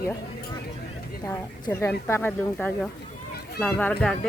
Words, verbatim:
Children Park na doon tayo. Flower garden.